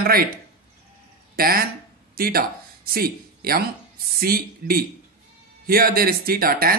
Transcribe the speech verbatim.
right? Tan theta. See, M C D. Here there is theta. Tan